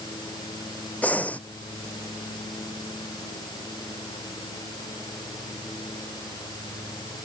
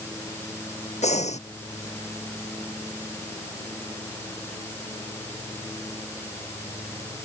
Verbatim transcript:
(no speech)